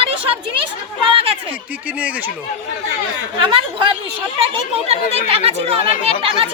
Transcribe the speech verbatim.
সব জিনিস পাওয়া গেছে। কি কি নিয়ে গেছিল? আমার সবটাই কৌটার মধ্যে টাকা ছিল, আমার মেয়ের টাকা ছিল।